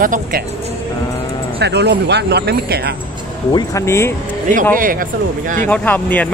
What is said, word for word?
ก็ต้องแกะแต่โดยรวมถือว่าน็อตไม่ไม่แกะโอ้ยคันนี้นี่ของพี่เอกแอบสรุปเหมือนกันที่เขาทำเนียน